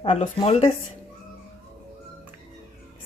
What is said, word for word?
a los moldes.